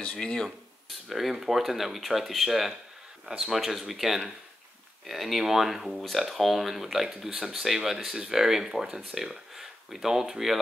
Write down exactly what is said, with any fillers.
This video, it's very important that we try to share as much as we can. Anyone who's at home and would like to do some seva, this is very important seva. We don't realize